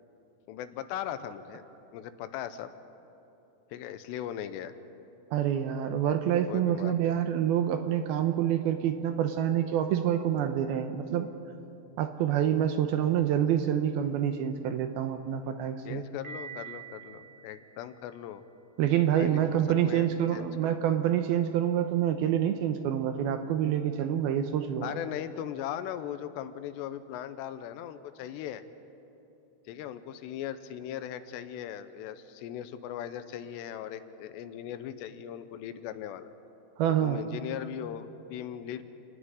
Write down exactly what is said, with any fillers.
वो मैं बता रहा था, मुझे मुझे पता है सब। ठीक है, इसलिए वो नहीं गया। अरे यार, वर्क लाइफ में कोई भी बात मतलब नहीं। यार लोग अपने काम को लेकर के इतना परेशान है कि ऑफिस बॉय को मार दे रहे हैं मतलब। अब तो भाई मैं सोच रहा हूँ ना, जल्दी से जल्दी कंपनी चेंज कर लेता हूँ अपना फटाक से। चेंज कर लो, कर लो, कर लो, एकदम कर लो। लेकिन भाई, काहे की मैं फुर्सत कंपनी में है, चेंज करूँ, चेंज मैं करो। कंपनी चेंज करूंगा तो मैं अकेले नहीं चेंज करूंगा, फिर आपको भी लेके चलूंगा, ये सोच लो। अरे नहीं, तुम जाओ ना, वो जो कंपनी जो अभी प्लान डाल रहे हैं ना, उनको चाहिए है। ठीक है, उनको सीनियर सीनियर हेड चाहिए है, या सीनियर सुपरवाइजर चाहिए है, और एक इंजीनियर भी चाहिए उनको लीड करने वाला। हाँ तो हाँ। तुम इंजीनियर भी हो, टीम लीड